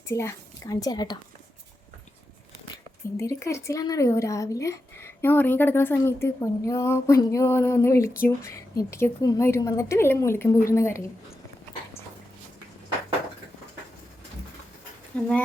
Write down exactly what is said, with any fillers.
കരച്ചിലാ കാണിച്ചു തരാം കേട്ടോ. എന്തൊരു കരച്ചിലാണെന്നറിയോ, രാവിലെ ഞാൻ ഉറങ്ങിക്കിടക്കുന്ന സമയത്ത് പൊന്നോ പൊന്നോ എന്ന് വന്ന് വിളിക്കും. നെറ്റിക്കൊക്കെ ഉമ്മ വരും, വന്നിട്ട് വല്ല മൂലയ്ക്കും പോയിരുന്ന് കരയും. എന്നാൽ